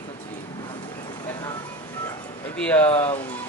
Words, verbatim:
Maybe uh,